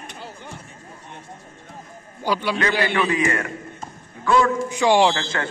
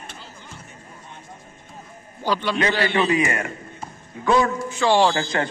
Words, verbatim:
Left into the air. Good shot. Success.